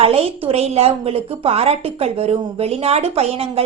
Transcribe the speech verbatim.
கலைத்துறையில உங்களுக்கு பாராட்டுக்கள் வரும். வெளிநாடு பயணங்கள்